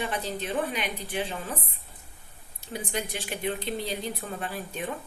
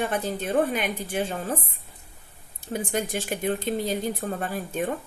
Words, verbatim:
غادي نديرو هنا عندي دجاجه ونص. بالنسبه للدجاج كديروا الكميه اللي نتوما باغيين ديروا.